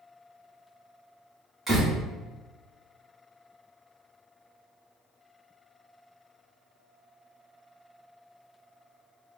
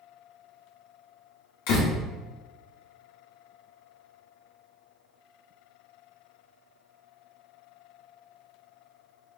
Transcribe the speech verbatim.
(no speech)